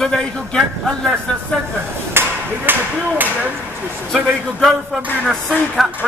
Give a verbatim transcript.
so that he could get a lesser sentence. He did a deal with them so that he could go from being a sea captain